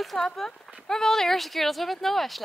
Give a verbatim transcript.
slapen, maar wel de eerste keer dat we met Noah slapen.